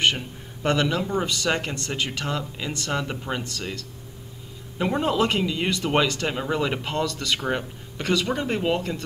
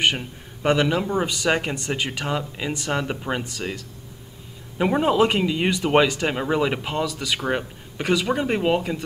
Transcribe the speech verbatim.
by the number of seconds that you type inside the parentheses. Now we're not looking to use the wait statement really to pause the script because we're going to be walking through